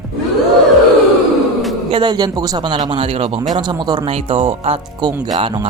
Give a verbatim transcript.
Kaya dahil dyan, pag-usapan na lamang natin karobang meron sa motor na ito at kung gaano nga